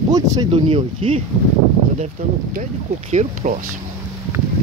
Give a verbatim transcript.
Acabou de sair do ninho aqui, já deve estar no pé de coqueiro próximo.